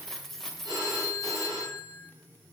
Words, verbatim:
(no speech)